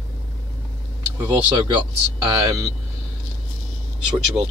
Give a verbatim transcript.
We've also got um, switchable